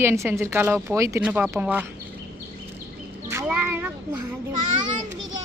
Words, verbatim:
பிரியாணி செஞ்சிருக்காளோ போய் தின்னு பார்ப்போம் வா.